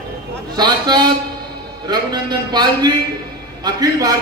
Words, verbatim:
सांसद रघुनंदन पाल जी, अखिल भारतीय